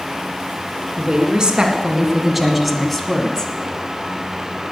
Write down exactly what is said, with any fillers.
He waited respectfully for the judge's next words.